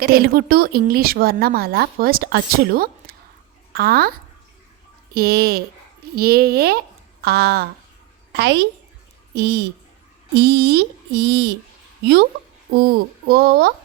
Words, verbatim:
Telugu to English వర్ణమాల first అచ్చులు ఆ ఏ ఏ ఏ ఆ ఐ ఈ ఈ ఈ యు ఉ ఓ